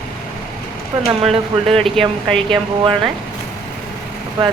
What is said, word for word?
ഇപ്പം നമ്മൾ ഫുഡ് കഴിക്കാൻ കഴിക്കാൻ പോവാണ്. അപ്പോൾ